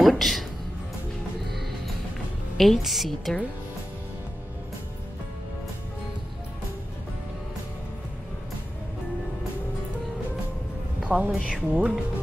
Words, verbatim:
coach, eight-seater, polished wood,